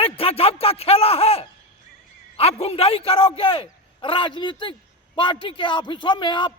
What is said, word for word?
एक गजब का खेला है। आप गुंडाई करोगे, राजनीतिक पार्टी के ऑफिसों में आप